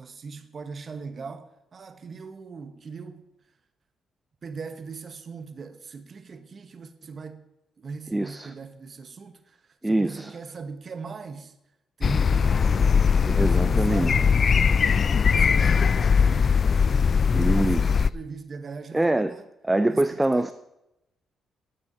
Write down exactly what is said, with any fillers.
assiste pode achar legal. Ah, queria o, queria o P D F desse assunto. De- Você clica aqui que você vai, vai receber esse Isso, P D F desse assunto. Se você isso, quer saber, quer mais, tem um link aqui, sabe? exatamente. Você clica aqui, ele vai fazer o Isso. supervício, daí a galera já fica É, lá aí depois que tá recebendo. lançando